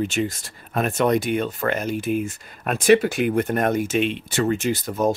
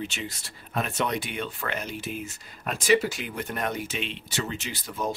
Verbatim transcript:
reduced, and it's ideal for L E Ds. And typically with an L E D, to reduce the voltage